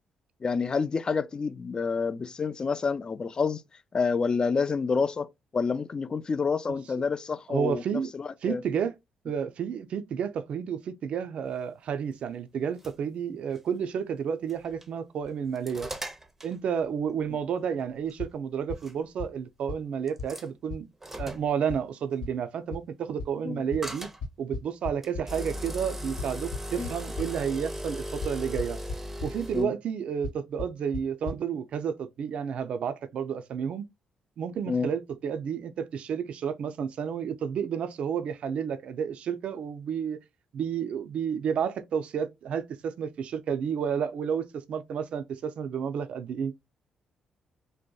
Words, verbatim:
يعني هل دي حاجة بتيجي ب- بالسنس مثلا أو بالحظ، آه، ولا لازم دراسة، ولا ممكن يكون في دراسة وأنت بص، دارس صح هو وفي في نفس الوقت؟ في اتجاه في في اتجاه تقليدي وفي اتجاه آه، حديث. يعني الاتجاه التقليدي، آه، كل شركه دلوقتي ليها حاجه اسمها القوائم الماليه. انت و- والموضوع ده، يعني اي شركه مدرجه في البورصه القوائم الماليه بتاعتها بتكون آه، معلنه قصاد الجميع. فانت ممكن تاخد القوائم مم. الماليه دي وبتبص على كذا حاجه كده بيساعدوك مم. تفهم ايه اللي هيحصل الفتره اللي جايه. وفي مم. دلوقتي آه، تطبيقات زي تاندر وكذا تطبيق، يعني هبقى ابعت لك برضو اساميهم. ممكن من خلال مم. التطبيقات دي انت بتشترك اشتراك مثلا سنوي، التطبيق بنفسه هو بيحلل لك اداء الشركه وبي بي بي بيبعت لك توصيات هل تستثمر في الشركه دي ولا لا، ولو استثمرت مثلا تستثمر بمبلغ قد ايه.